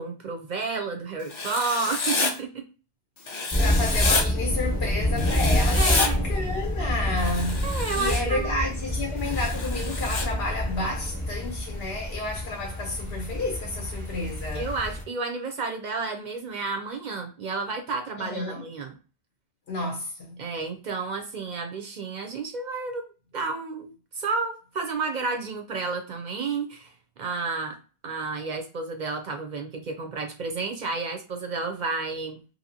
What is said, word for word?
comprou vela do Harry Potter. Pra fazer uma mini surpresa pra ela, que bacana! É, eu e acho é verdade, você tinha comentado comigo que ela trabalha bastante, né? Eu acho que ela vai ficar super feliz com essa surpresa. Eu acho. E o aniversário dela é mesmo, é amanhã. E ela vai estar tá trabalhando uhum. amanhã. Nossa. É, então, assim, a bichinha, a gente vai dar um... Só fazer um agradinho pra ela também. Ah, ah, e a esposa dela tava vendo o que, que ia comprar de presente. Aí a esposa dela vai...